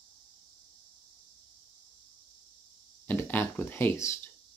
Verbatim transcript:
and act with haste.